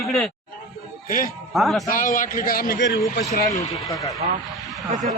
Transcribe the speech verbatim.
इकडे वाटली का आम्ही घरी उपाशी राहिलो होतो.